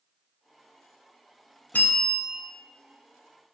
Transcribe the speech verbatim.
(no speech)